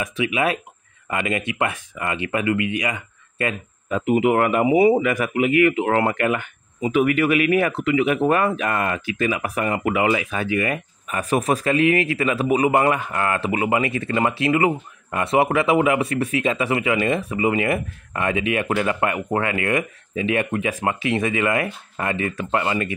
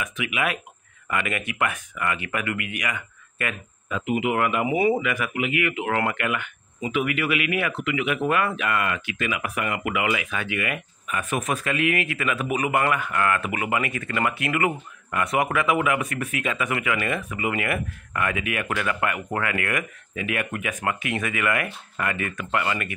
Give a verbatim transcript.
street light uh, dengan kipas. Uh, kipas dua biji lah kan. Satu untuk orang tamu dan satu lagi untuk orang makan lah. Untuk video kali ni aku tunjukkan korang uh, kita nak pasang lampu downlight sahaja eh. Uh, so first kali ni kita nak tebuk lubang lah. Uh, tebuk lubang ni kita kena marking dulu. Uh, so aku dah tahu dah besi-besi kat atas macam mana sebelumnya. Uh, jadi aku dah dapat ukuran dia. Jadi aku just marking sajalah eh. Uh, di tempat mana kita